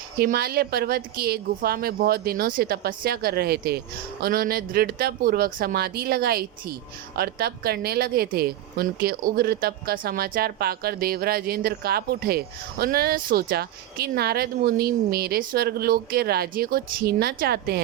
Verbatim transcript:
हिमालय पर्वत की एक गुफा में बहुत दिनों से तपस्या कर रहे थे। उन्होंने दृढ़तापूर्वक समाधि लगाई थी और तप करने लगे थे। उनके उग्र तप का समाचार पाकर देवराज इंद्र काँप उठे। उन्होंने सोचा कि नारद मुनि मेरे स्वर्गलोक के राज्य को छीनना चाहते हैं।